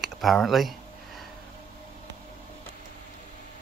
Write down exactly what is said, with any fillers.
apparently.